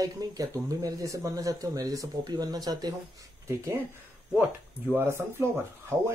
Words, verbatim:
Like me, क्या तुम भी मेरे जैसे बनना चाहते हो, मेरे जैसे पॉपी बनना चाहते हो? ठीक है, what, you are a sunflower, how